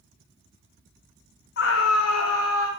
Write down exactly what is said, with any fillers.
(no speech)